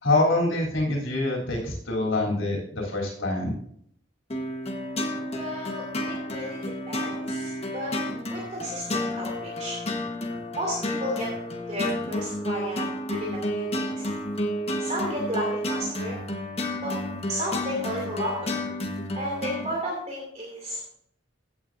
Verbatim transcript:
How long do you think it usually takes to land the, the first client? Well, it really depends, but with consistent outreach, most people get their first client within a few weeks. Some get lucky faster, but some take a little longer. And the important thing is